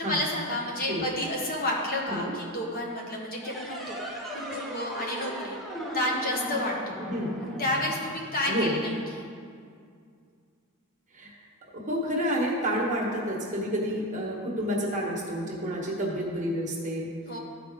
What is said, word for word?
तर मला हां. सांगा म्हणजे हं. कधी असं वाटलं का, हं. की दोघांमधलं म्हणजे की आपण म्हणतो कुटुंब आणि नोकरी ताण जास्त वाढतो. हं. त्यावेळेस तुम्ही काय हो. केलं नेमकी? हो, खरं आहे. ताण वाढतातच. कधी-कधी अ, कुटुंबाचा ताण असतो, म्हणजे कोणाची तब्येत बरी नसते. हो.